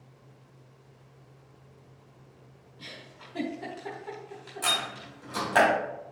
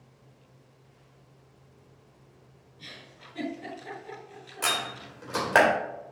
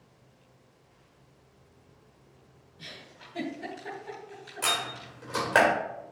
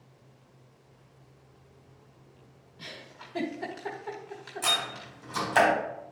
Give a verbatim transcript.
(no speech)